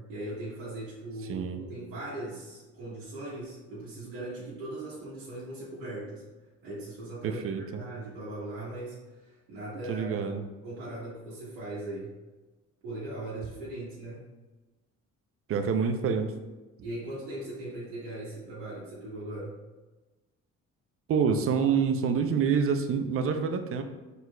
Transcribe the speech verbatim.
E aí eu tenho que fazer, tipo, Sim. tem várias condições, eu preciso garantir que todas as condições vão ser cobertas. Aí eu preciso fazer uma prova de Perfeito. verdade, blá blá blá, mas Tô nada ligado. comparado ao que você faz aí. Pô, legal, áreas diferentes, né? Pior que é muito diferente. E aí, quanto tempo você tem para entregar esse trabalho que você pegou agora? Pô, são, são dois meses, assim, mas acho que vai dar tempo.